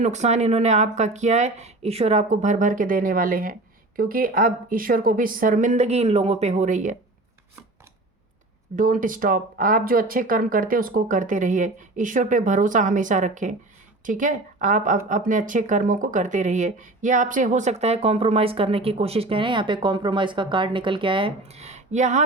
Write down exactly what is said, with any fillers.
नुकसान इन्होंने आपका किया है, ईश्वर आपको भर भर के देने वाले हैं, क्योंकि अब ईश्वर को भी शर्मिंदगी इन लोगों पे हो रही है। डोंट स्टॉप, आप जो अच्छे कर्म करते हैं उसको करते रहिए, ईश्वर पे भरोसा हमेशा रखें, ठीक है। आप अपने अच्छे कर्मों को करते रहिए। ये आपसे हो सकता है कॉम्प्रोमाइज़ करने की कोशिश करें, यहाँ पे कॉम्प्रोमाइज़ का कार्ड निकल के आया है। यहाँ